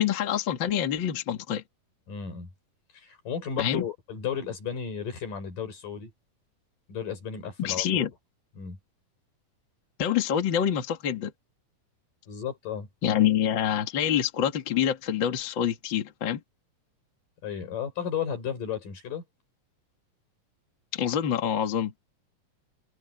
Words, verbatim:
منه حاجه اصلا ثانيه دي اللي مش منطقيه. امم وممكن فاهم؟ برضو الدوري الاسباني رخم عن الدوري السعودي. الدوري الاسباني مقفل على طول. كتير. امم الدوري السعودي دوري مفتوح جدا، بالظبط اه يعني آه، هتلاقي السكورات الكبيره في الدوري السعودي كتير، فاهم؟ اي اعتقد هو الهداف دلوقتي مش كده؟ اظن اه اظن